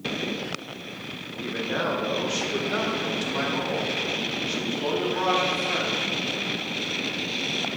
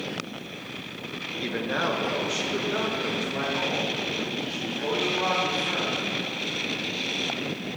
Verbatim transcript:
Even now, though, she would not come to my home. She was going to rob